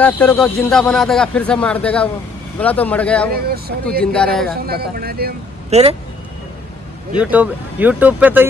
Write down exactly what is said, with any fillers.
तेरे को जिंदा बना देगा, फिर से मार देगा वो। बोला तो मर गया वो, तू जिंदा रहेगा। तेरे यूट्यूब यूट्यूब पे तो